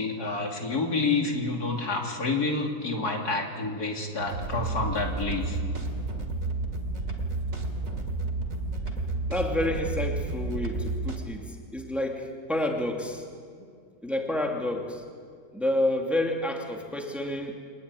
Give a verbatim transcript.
Uh, if you believe you don't have free will, you might act in ways that confirm that belief. That's very insightful way to put it. It's like paradox. It's like paradox. The very act of questioning